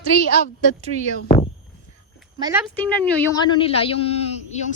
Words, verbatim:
Three of the trio. My loves, tingnan nyo yung ano nila, yung, yung